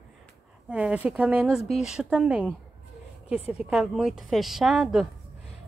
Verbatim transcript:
é, fica menos bicho também. Que se ficar muito fechado,